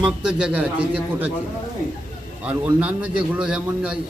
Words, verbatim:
সমাপ্ত জায়গা আছে যে কোটা ছিল। আর অন্যান্য যেগুলো যেমন